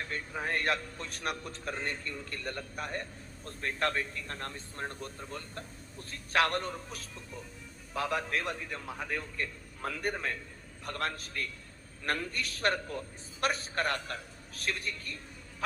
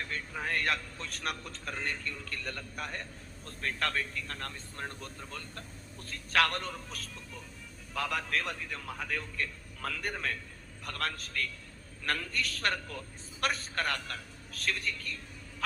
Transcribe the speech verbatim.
बैठ रहे हैं या कुछ ना कुछ करने की उनकी ललकता है, उस बेटा बेटी का नाम स्मरण गोत्र बोलकर उसी चावल और पुष्प को बाबा देवाधिदेव महादेव के मंदिर में भगवान श्री नंदीश्वर को स्पर्श कराकर शिव जी की